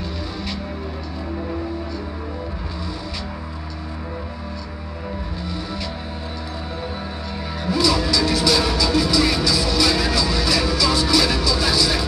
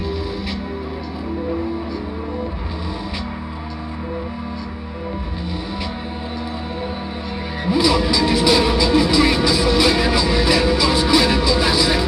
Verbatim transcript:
Not to this level, we bring the